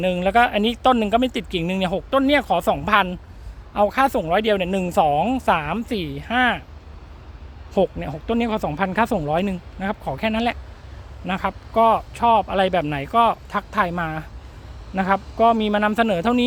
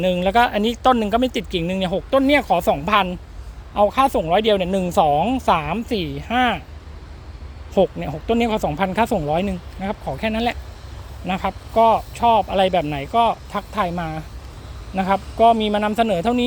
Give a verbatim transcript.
หนึ่งแล้วก็อันนี้ต้นหนึ่งก็ไม่ติดกิ่งหนึ่งเนี่ยหกต้นเนี่ยขอสองพันเอาค่าส่งร้อยเดียวเนี่ยหนึ่งสองสามสี่ห้าหกเนี่ยหกต้นนี้ขอสองพันค่าส่งร้อยหนึ่งนะครับขอแค่นั้นแหละนะครับก็ชอบอะไรแบบไหนก็ทักทายมานะครับก็มีมานำเสนอเท่านี้